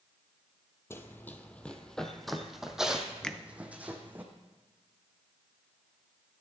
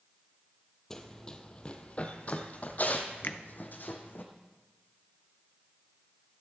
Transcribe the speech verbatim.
(no speech)